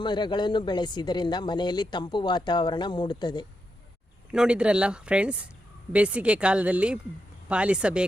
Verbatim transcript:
ಮರಗಳನ್ನು ಬೆಳೆಸಿದ್ದರಿಂದ ಮನೆಯಲ್ಲಿ ತಂಪು ವಾತಾವರಣ ಮೂಡುತ್ತದೆ. ನೋಡಿದ್ರಲ್ಲ ಫ್ರೆಂಡ್ಸ್, ಬೇಸಿಗೆ ಕಾಲದಲ್ಲಿ ಪಾಲಿಸಬೇಕು